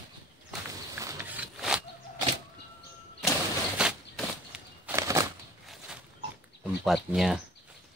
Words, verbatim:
tempatnya